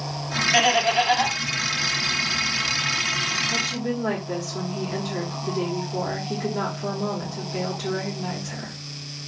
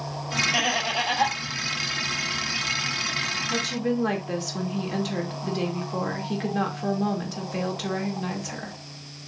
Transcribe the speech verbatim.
Had she been like this when he entered the day before, he could not for a moment have failed to recognize her.